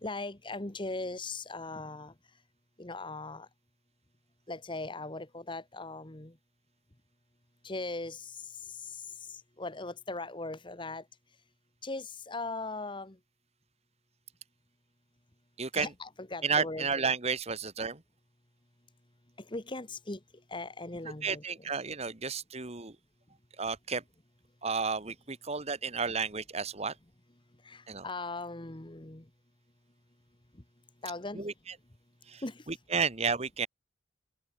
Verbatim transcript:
Like I'm just uh, you know uh, let's say uh, what do you call that? Um, just what what's the right word for that? Just um, You can I forgot in the our in word. our language. What's the term? Like we can't speak uh, any It's okay. I language think here. uh, you know just to uh, keep uh, we we call that in our language as what you know. Um, tawag doon? We can we can yeah we can.